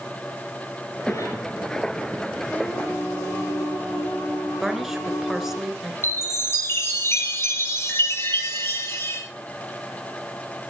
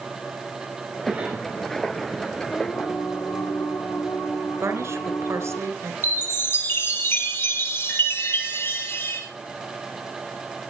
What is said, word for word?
Garnish with parsley and